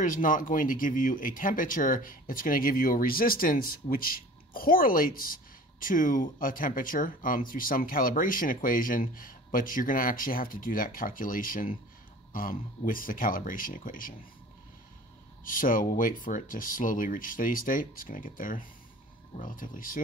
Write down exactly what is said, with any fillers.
is not going to give you a temperature, it's going to give you a resistance which correlates to a temperature um, through some calibration equation, but you're going to actually have to do that calculation um, with the calibration equation. So we'll wait for it to slowly reach steady state. It's going to get there relatively soon.